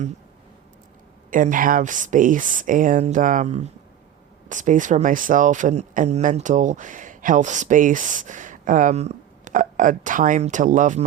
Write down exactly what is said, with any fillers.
and have space and um, space for myself and, and mental health space, um, a, a time to love